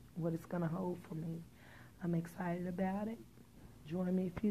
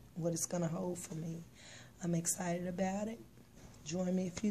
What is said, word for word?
what it's going to hold for me. I'm excited about it. Join me if you